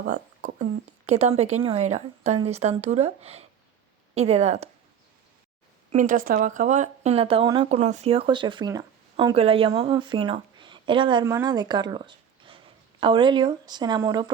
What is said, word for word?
qué tan pequeño era, tan de estatura y de edad. Mientras trabajaba en la Tahona conoció a Josefina, aunque la llamaban Fina. Era la hermana de Carlos. Aurelio se enamoró